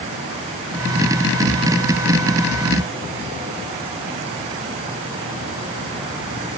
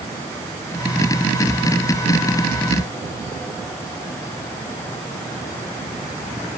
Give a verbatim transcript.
(no speech)